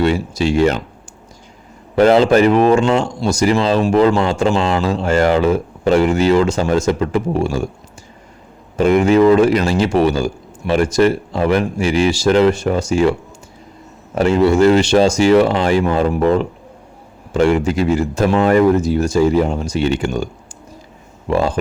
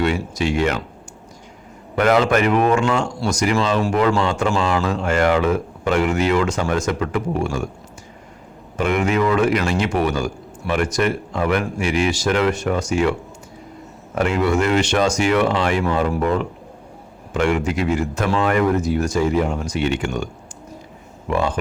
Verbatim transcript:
ചെയ്യുകയാണ്. ഒരാൾ പരിപൂർണ മുസ്ലിം ആകുമ്പോൾ മാത്രമാണ് അയാൾ പ്രകൃതിയോട് സമരസപ്പെട്ടു പോകുന്നത്, പ്രകൃതിയോട് ഇണങ്ങി പോകുന്നത്. മറിച്ച് അവൻ നിരീശ്വര വിശ്വാസിയോ അല്ലെങ്കിൽ ബഹുദൈവ വിശ്വാസിയോ ആയി മാറുമ്പോൾ പ്രകൃതിക്ക് വിരുദ്ധമായ ഒരു ജീവിതശൈലിയാണ് അവൻ സ്വീകരിക്കുന്നത്. വാഹ